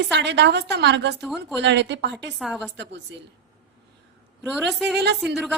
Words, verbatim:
साडे दहा वाजता मार्गस्थ होऊन कोलाड येथे पहाटे सहा वाजता पोहोचेल. रोरो सेवेला सिंधुदुर्गात